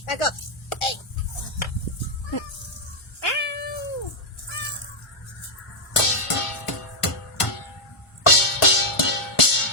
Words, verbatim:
Back up. Hey.